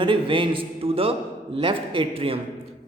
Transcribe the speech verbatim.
veins to the left atrium.